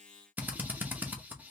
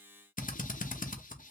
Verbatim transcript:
(no speech)